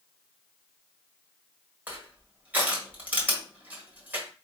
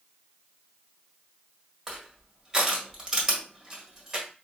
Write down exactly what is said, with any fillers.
(no speech)